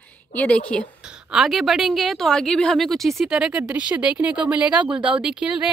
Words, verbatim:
ये देखिए, आगे बढ़ेंगे तो आगे भी हमें कुछ इसी तरह का दृश्य देखने को मिलेगा। गुलदाउदी खिल रहे